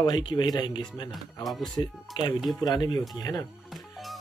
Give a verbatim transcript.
वही की वही रहेंगे इसमें ना। अब आप उससे क्या वीडियो पुरानी भी होती है ना,